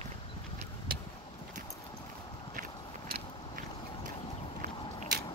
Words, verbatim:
(no speech)